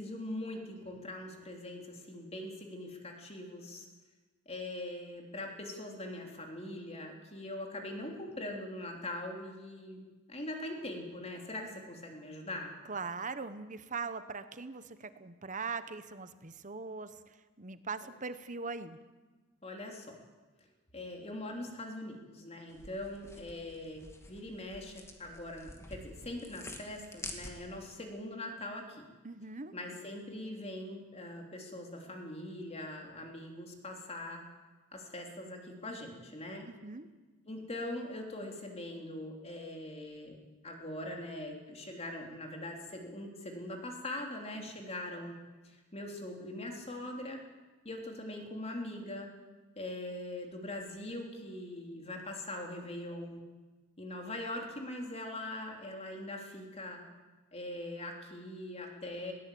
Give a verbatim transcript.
preciso muito encontrar uns presentes assim bem significativos é, para pessoas da minha família que eu acabei não comprando no Natal e ainda tá em tempo, né? Será que você consegue me ajudar? Claro, me fala para quem você quer comprar, quem são as pessoas, me passa o perfil aí. Olha só, é, eu moro nos Estados Unidos, né? Então, é, vira e mexe agora, quer dizer, sempre nas festas, né? É o nosso segundo Natal aqui. Uhum. Mas sempre vem uh, pessoas da família, amigos, passar as festas aqui com a gente, né? Uhum. Então, eu tô recebendo é, agora, né? Chegaram, na verdade, seg- segunda passada, né? Chegaram meu sogro e minha sogra, e eu tô também com uma amiga É, do Brasil que vai passar o Réveillon em Nova York, mas ela, ela ainda fica é, aqui até